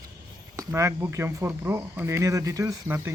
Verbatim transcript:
MacBook M four Pro, and any other details? Nothing.